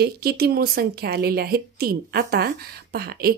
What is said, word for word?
किती मूळ संख्या आलेल्या आहेत? तीन. आता पहा, एक